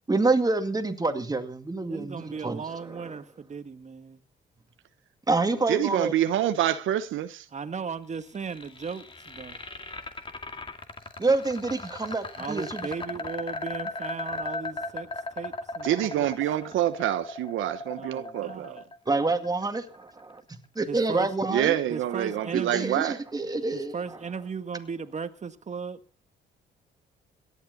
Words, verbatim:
We know you having Diddy parties, Kevin. We know you having Diddy parties. It's gonna be a long winter for Diddy, man. Nah, he probably Diddy gonna, gonna be home by Christmas. I know. I'm just saying the jokes, though. You ever think Diddy can come back? All this baby oil being found, all these sex tapes. Diddy gonna be on Clubhouse. You watch. Gonna be on Clubhouse. Like Wack one hundred? Yeah, he's gonna, be, gonna be like Wack. His first interview gonna be The Breakfast Club.